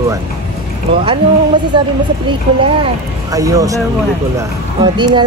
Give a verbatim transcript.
Oh, anong masasabi mo sa pelikula? Ayos ang pelikula. Oh, di na